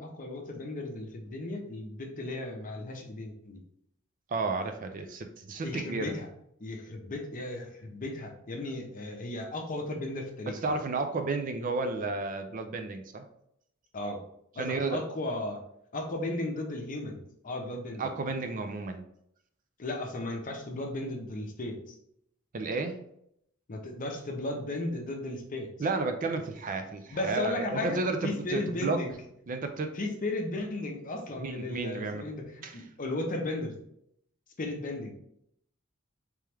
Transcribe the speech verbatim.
اقوى الووتر بندرز اللي في الدنيا البت اللي هي ما لهاش ايدين دي. اه عارفها دي، ست ست يخرب كبيره. بيتها يخرب بيت يخرب بيتها يا ابني، آه، هي اقوى ووتر بندر في التاريخ. بس تعرف ان اقوى بيندنج هو البلاد بيندنج صح؟ اه عشان قصدك يقدر اقوى اقوى بيندنج ضد الهيومنز، اه البلاد بيندنج. اقوى بيندنج عموما. لا اصلا ما ينفعش تبلاد بيند ضد السبيريتس، الايه؟ ما تقدرش تبلاد بيند ضد السبيريتس. لا انا بتكلم في الحياه في بس اقول لك الحياه على انت حاجه، تقدر في سبيريت تبلاد بيندنج، اللي انت بتت... في سبيريت بيندنج اصلا من مين مين اللي ال اسمه بيعمل؟ ايه ده، الووتر بندرز سبيريت بيندنج.